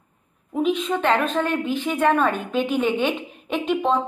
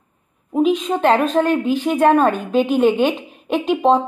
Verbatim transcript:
উনিশশো তেরো সালের বিশে জানুয়ারি বেটি লেগেট একটি পত্র